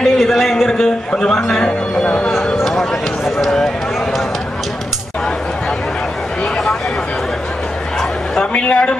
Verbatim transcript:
இதெல்லாம் எங்க இருக்கு கொஞ்சம் வாங்க. தமிழ்நாடு